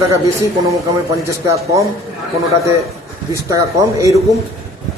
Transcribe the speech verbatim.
টাকা বেশি, কোনো মোকামে পঞ্চাশ টাকা কম, কোনোটাতে বিশ টাকা কম, এইরকম